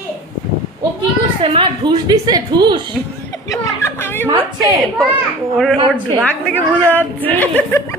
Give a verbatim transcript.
ও কি করছে মা? ঢুস দিছে, ঢুস মারছে। ওর রাগ থেকে বোঝা যাচ্ছে।